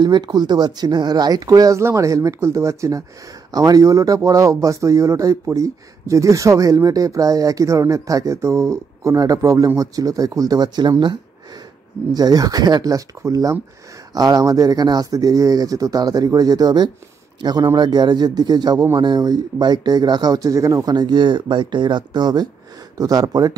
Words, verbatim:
Helmet খুলতে পারছি না, রাইড করে আসলাম আর হেলমেট খুলতে পারছি না। আমার ইয়েলোটা পরা অভ্যাস, তো ইয়েলোটাই পরি, যদিও সব হেলমেটে প্রায় একই ধরনের থাকে, তো কোনো একটা প্রবলেম হচ্ছিল তাই খুলতে পারছিলাম না। যাই হোক অ্যাট লাস্ট খুললাম। আর আমাদের এখানে আসতে দেরি হয়ে গেছে, তো তাড়াতাড়ি করে যেতে হবে। এখন আমরা গ্যারেজের দিকে যাব, মানে ওই বাইকটাই রাখা হচ্ছে যেখানে, ওখানে গিয়ে বাইকটাই রাখতে হবে। তো তারপরে